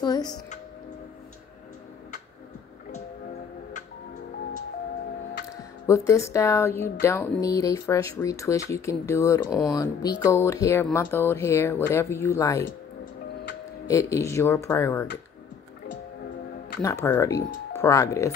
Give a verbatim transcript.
This. With this style, you don't need a fresh retwist. You can do it on week-old hair, month-old hair, whatever you like. It is your priority. Not priority, prerogative.